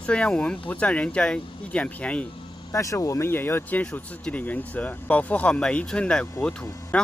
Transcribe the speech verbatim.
虽然我们不占人家一点便宜，但是我们也要坚守自己的原则，保护好每一寸的国土。然后